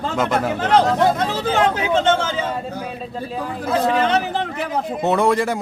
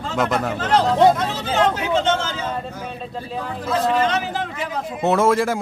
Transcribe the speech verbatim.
ਬਾਬਾ ਨਾਮ ਦਾ ਹੁਣ ਉਹ ਜਿਹੜਾ